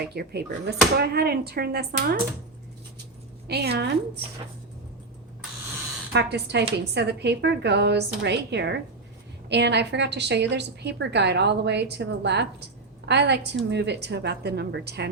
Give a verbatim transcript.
like your paper. Let's go ahead and turn this on and practice typing. So the paper goes right here, and I forgot to show you there's a paper guide all the way to the left. I like to move it to about the number ten